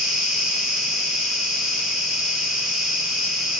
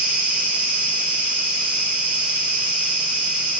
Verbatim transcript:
(no speech)